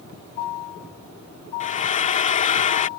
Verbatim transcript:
(no speech)